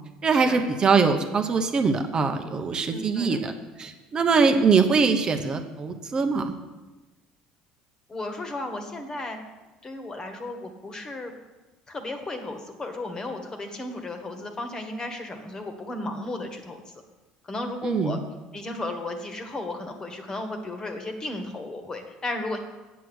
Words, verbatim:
这个还是比较有操作性的啊，有实际意义的。那么你会选择投资吗？我说实话，我现在对于我来说，我不是特别会投资，或者说我没有特别清楚这个投资的方向应该是什么，所以我不会盲目的去投资。可能如果我嗯。理清楚了逻辑之后，我可能会去，可能我会比如说有一些定投我会，但是如果